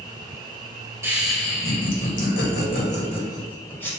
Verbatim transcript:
(no speech)